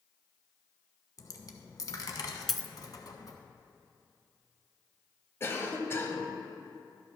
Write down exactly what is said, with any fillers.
(no speech)